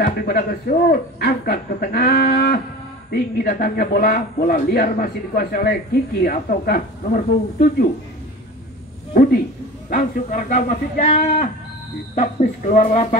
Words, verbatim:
tapi pada kesut, angkat ke tengah, tinggi datangnya bola, bola liar masih dikuasai oleh Kiki ataukah nomor tujuh Budi, langsung ke gawang masuknya, ditepis keluar lapangan.